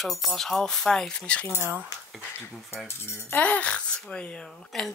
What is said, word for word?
zo pas half vijf misschien wel. Ik sliep om vijf uur. Echt? Wow. En